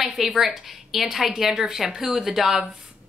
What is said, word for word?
My favorite anti-dandruff shampoo, the Dove